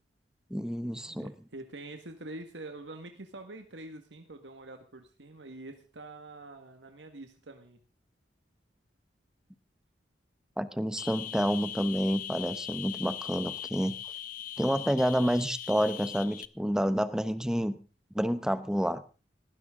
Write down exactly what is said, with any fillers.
Isso. E tem esses três, é, eu meio que salvei três assim, que eu dei uma olhada por cima, e esse tá na minha lista também. Aquele San Telmo também parece muito bacana, porque tem uma pegada mais histórica, sabe? Tipo, dá, dá pra gente brincar por lá.